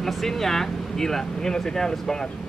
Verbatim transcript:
Mesinnya gila, ini mesinnya halus banget.